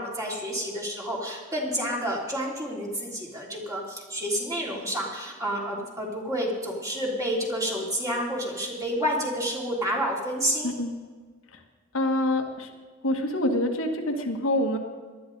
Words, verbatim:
我在学习的时候更加的专注于自己的这个学习内容上，呃、而而不会总是被这个手机啊，或者是被外界的事物打扰分心。嗯，呃，我首先我觉得这这个情况我们